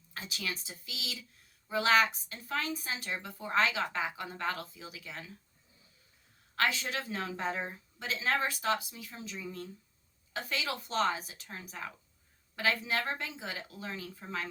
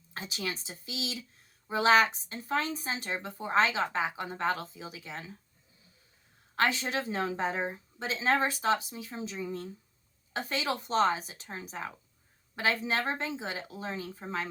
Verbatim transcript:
a chance to feed, relax, and find center before I got back on the battlefield again. I should have known better, but it never stops me from dreaming. A fatal flaw, as it turns out, but I've never been good at learning from my